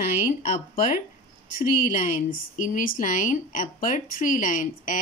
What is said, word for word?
line upper three lines. In which line? Upper three lines.